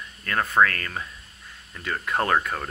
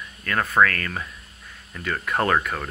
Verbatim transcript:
in a frame and do it color coded.